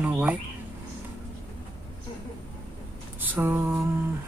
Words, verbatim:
know why. So um,